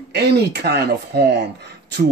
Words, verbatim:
any kind of harm to